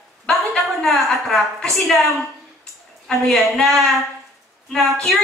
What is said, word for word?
Bakit ako na-attract? Kasi na, ano yan, na, na curious